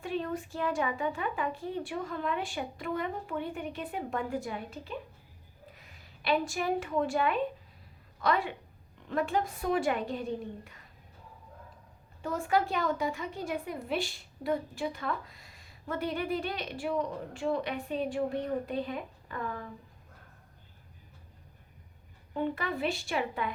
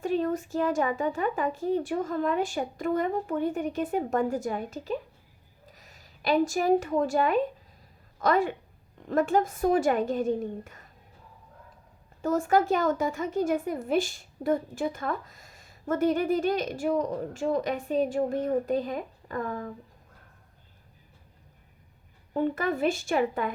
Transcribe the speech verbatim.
अस्त्र यूज़ किया जाता था ताकि जो हमारा शत्रु है वो पूरी तरीके से बंध जाए, ठीक है, एंचेंट हो जाए और मतलब सो जाए गहरी नींद। तो उसका क्या होता था कि जैसे विष जो था वो धीरे धीरे जो जो ऐसे जो भी होते हैं आ, उनका विष चढ़ता है